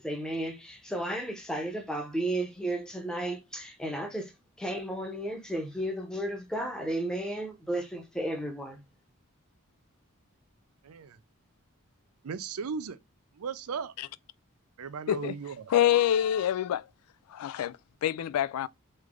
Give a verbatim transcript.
Amen. So I am excited about being here tonight, and I just came on in to hear the word of God. Amen. Blessings to everyone. Man, Miss Susan, what's up? Everybody know who you are. Hey, everybody. Okay, baby in the background.